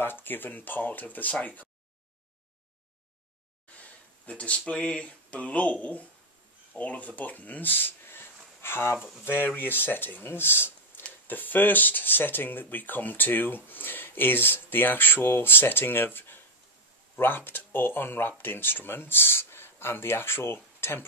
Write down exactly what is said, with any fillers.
that given part of the cycle. The display below all of the buttons have various settings. The first setting that we come to is the actual setting of wrapped or unwrapped instruments and the actual temperature